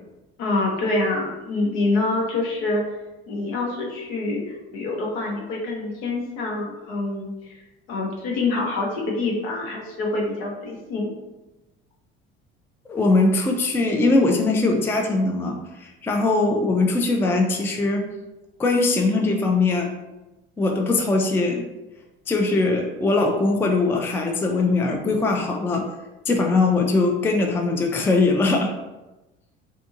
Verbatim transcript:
啊，对啊，你你呢？就是你要是去旅游的话，你会更偏向嗯嗯制定好好几个地方，还是会比较随性？我们出去，因为我现在是有家庭的嘛，然后我们出去玩，其实关于行程这方面，我都不操心，就是我老公或者我孩子、我女儿规划好了，基本上我就跟着他们就可以了。